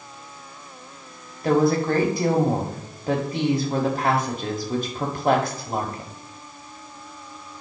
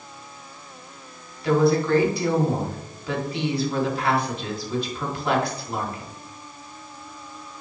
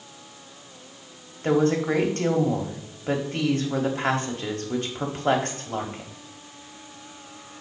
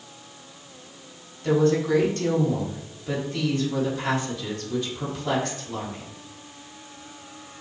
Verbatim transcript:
There was a great deal more, but these were the passages which perplexed Larkin.